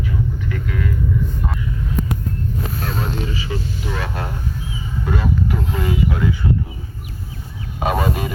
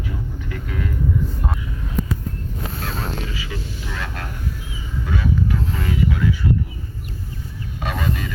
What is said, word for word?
যুগ থেকে আমাদের সত্য আহা রক্ত হয়ে ঝরে শুধু আমাদের